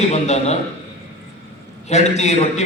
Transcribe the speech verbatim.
ಬಂದಾನ, ಹೆಂಡತಿ ರೊಟ್ಟಿ